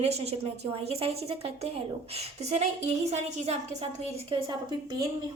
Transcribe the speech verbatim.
Relationship में क्यों आई, ये सारी चीज़ें करते हैं लोग। तो सर यही सारी चीज़ें आपके साथ हुई है जिसकी वजह से आप अभी पेन में